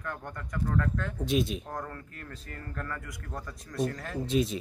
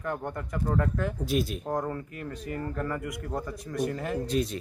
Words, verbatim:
का बहुत अच्छा प्रोडक्ट है जी जी। और उनकी मशीन गन्ना जूस की बहुत अच्छी मशीन है जी जी।